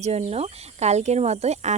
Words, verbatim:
জন্য কালকের মতোই